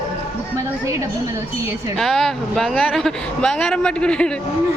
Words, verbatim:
Book మీద వచ్చి డబ్బుల మీద వచ్చి చేసాడు బంగారం బంగారం పట్టుకున్నాడు.